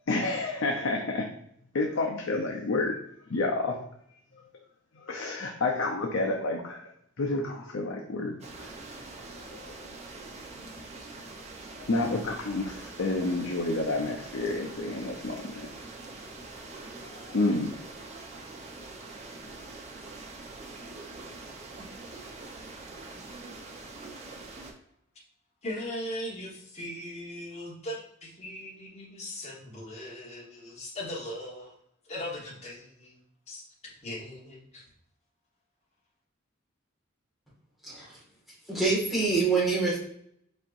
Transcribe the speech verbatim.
It don't feel like work, y'all. I could look at it like that, but it don't feel like work. Not with the peace and joy that I'm experiencing in this moment. Mm. Can you feel the peace and bliss and the love and all the good things? Yeah. J C, when you were